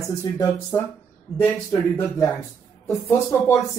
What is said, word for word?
accessory ducts, then study the glands. So first of all,